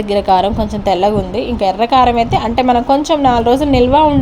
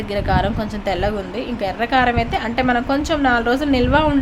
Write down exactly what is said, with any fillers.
దగ్గర కారం కొంచెం తెల్లగా ఉంది. ఇంకా ఎర్ర కారం అయితే అంటే మనం కొంచెం నాలుగు రోజులు నిల్వ